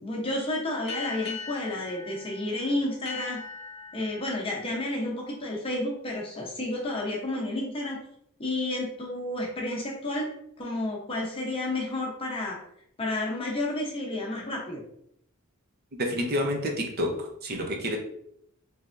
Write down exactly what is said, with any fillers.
Pues yo soy todavía de la vieja escuela, de, de seguir en Instagram. Eh, bueno, ya, ya me alejé un poquito del Facebook, pero so- sigo todavía como en el Instagram. Y en tu experiencia actual, como, ¿cuál sería mejor para, para dar mayor visibilidad más rápido? Definitivamente TikTok, si lo que quieres